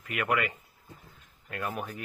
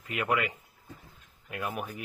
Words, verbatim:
Pilla por ahí. Llegamos aquí